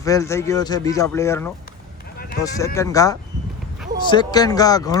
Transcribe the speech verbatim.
Fail થઈ ગયો છે બીજા પ્લેયરનો. તો સેકન્ડ ઘા સેકન્ડ ઘા ઘણો